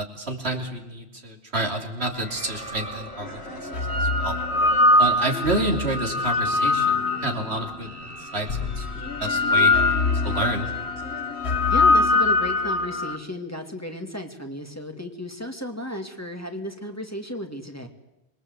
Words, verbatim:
Uh, sometimes we need to try other methods to strengthen our weaknesses as well. But I've really enjoyed this conversation. You had a lot of good insights into the best way to learn. Yeah, this has been a great conversation. Got some great insights from you. So thank you so, so much for having this conversation with me today.